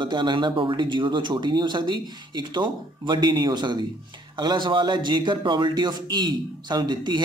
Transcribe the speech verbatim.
ध्यान रखना probability zero तो छोटी नहीं हो सकती, एक तो वड्डी नहीं हो सकती। अगला सवाल है जेकर प्रोबेबिलिटी ऑफ ई सानू दिती है